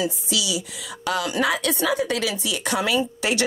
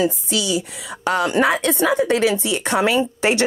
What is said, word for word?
see, um, not, it's not that they didn't see it coming. They just